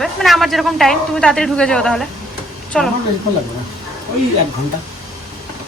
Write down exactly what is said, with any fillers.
মানে আমার যেরকম টাইম, তুমি তাড়াতাড়ি ঢুকে যাও তাহলে। চলো, ওই এক ঘন্টা